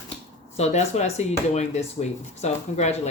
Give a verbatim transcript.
So that's what I see you doing this week. So congratulations.